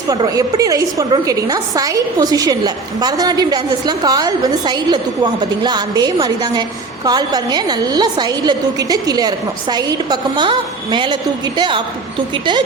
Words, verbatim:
பண்ணுறோம். எப்படி ரைஸ் பண்ணுறோன்னு கேட்டிங்கன்னா சைட் பொசிஷனில் பரதநாட்டியம் டான்சஸ்லாம் கால் வந்து சைடில் தூக்குவாங்க பார்த்தீங்களா, அதே மாதிரி தாங்க. கால் பாருங்கள் நல்லா சைடில் தூக்கிட்டு கீழே இறக்கணும். சைடு பக்கமாக மேலே தூக்கிட்டு அப் தூக்கிட்டு